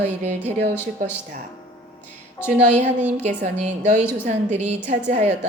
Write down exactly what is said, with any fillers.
너희를 데려오실 것이다. 주 너희 하느님께서는 너희 조상들이 차지하였던